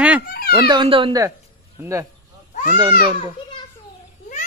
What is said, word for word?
ಒಂದ ಒಂದ ಒಂದ ಒಂದ ಒಂದ ಒಂದ ಒಂದ